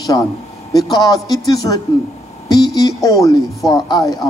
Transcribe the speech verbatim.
Because it is written, be ye holy, for I am